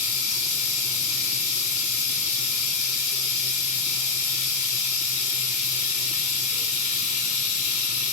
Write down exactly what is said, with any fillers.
(no speech)